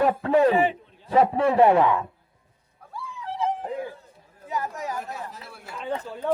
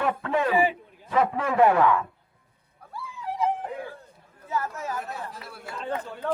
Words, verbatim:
Swapnil Swapnil driver